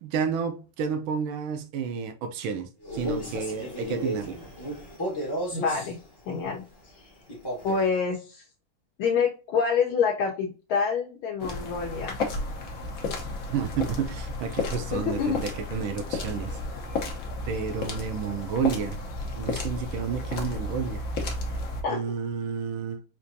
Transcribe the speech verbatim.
ya no, ya no pongas eh, opciones, sino que hay que atinarle. Vale, genial. Pues dime cuál es la capital de Mongolia. Aquí justo donde tendría que tener opciones. Pero de Mongolia. No sé ni siquiera dónde queda Mongolia. Mm,